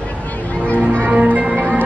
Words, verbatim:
(no speech)